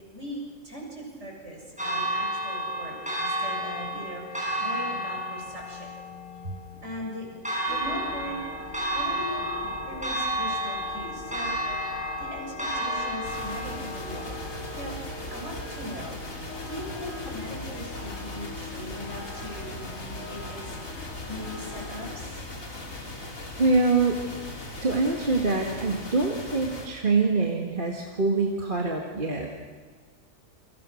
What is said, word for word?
We tend to focus on actual work instead of, you know, knowing about perception. And the remote work only removes visual cues, so the expectations never get met. So I want to know, do you think the managers will be trained enough to make these new setups? Well, to answer that, I don't think training has fully caught up yet.